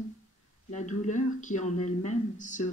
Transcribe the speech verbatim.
la douleur qui en elle-même se